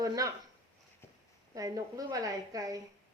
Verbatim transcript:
เนาะไก่นกหรือว่าไก่ไก่